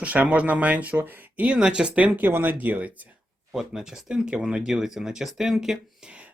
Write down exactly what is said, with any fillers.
ще можна меншу. І на частинки вона ділиться. От на частинки, воно ділиться на частинки.